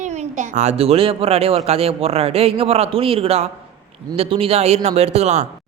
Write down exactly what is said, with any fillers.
அதுக்குள்ளே எப்போ டே ஒரு கதையை போடுறா. டே இங்கே போடுறா, துணி இருக்குடா. இந்த துணி தான் இரு நம்ம எடுத்துக்கலாம்.